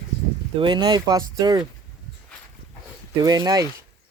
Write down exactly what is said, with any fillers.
Tiwenay, faster. Tiwenay.